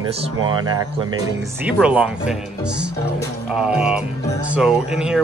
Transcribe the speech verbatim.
This one acclimating zebra longfins. Um, so in here